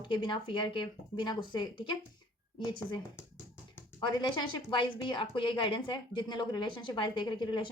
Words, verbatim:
के, बिना फियर के, बिना गुस्से, ठीक है, ये चीज़ें। और रिलेशनशिप वाइज भी आपको यही गाइडेंस है, जितने लोग रिलेशनशिप वाइज देख रहे हैं कि रिलेशन